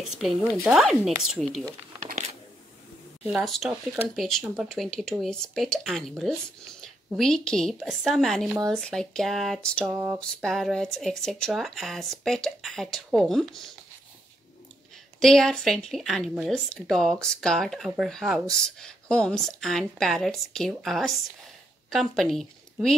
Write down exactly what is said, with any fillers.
explain you in the next video. Last topic on page number twenty-two is pet animals. We keep some animals like cats, dogs, parrots, et cetera as pet at home. They are friendly animals. Dogs guard our house, homes, and parrots give us company. We